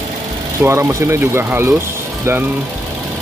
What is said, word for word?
Suara mesinnya juga halus dan